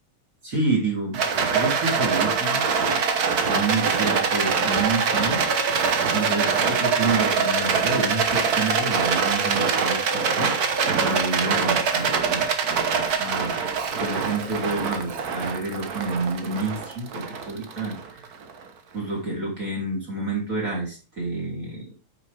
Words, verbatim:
Sí, digo, hay otros trabajos también que que comunican donde las cosas tienen que cambiar. En estos tiempos de violencia en las redes sociales ha ayudado bastante a que la gente vuelva a ver el otro en el mundo mainstream, porque pues ahorita, pues lo que, lo que en su momento era este